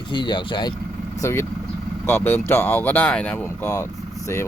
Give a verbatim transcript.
ที่อยากใช้สวิตช์กรอบเดิมเจาะเอาก็ได้นะผมก็เซฟ